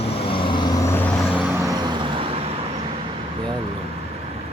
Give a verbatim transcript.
Yan.